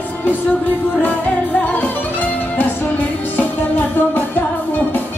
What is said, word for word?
Πίσω γρήγορα έλα, θα σ' ονείξω καλά το ματά μου.